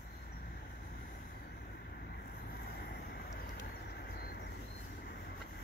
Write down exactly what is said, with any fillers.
(no speech)